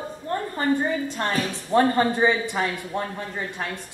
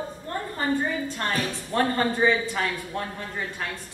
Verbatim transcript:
one hundred times one hundred times one hundred times